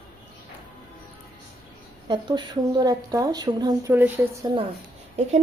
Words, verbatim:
এত সুন্দর একটা সুঘ্রাণ চলে এসেছে না এখানে।